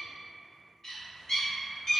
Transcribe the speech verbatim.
(no speech)